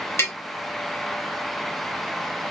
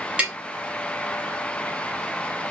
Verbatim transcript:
(no speech)